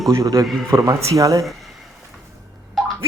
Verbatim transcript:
źródeł informacji, ale